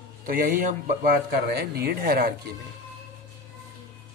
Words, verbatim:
तो यही हम बात कर रहे हैं नीड हायरार्की में।